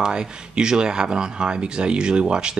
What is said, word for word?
high. Usually I have it on high because I usually watch